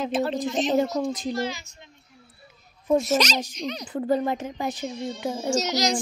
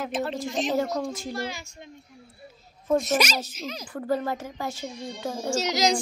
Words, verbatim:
এরকম ছিল ফুটবল মাঠ ফুটবল মাঠের পাশের ভিউটা